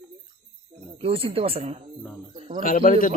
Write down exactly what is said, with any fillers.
কেউ চিনতে পারছে না?